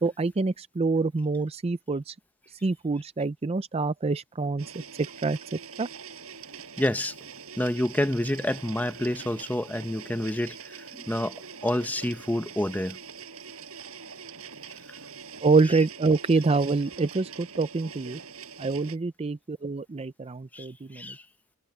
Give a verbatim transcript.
So I can explore more seafoods, seafoods like you know starfish, prawns, et cetera et cetera. Yes. Now you can visit at my place also, and you can visit now all seafood over there. Already, okay, Dhawal. It was good talking to you. I already take uh, like around thirty minutes.